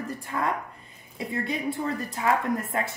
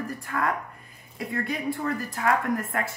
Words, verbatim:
the top. If you're getting toward the top in the section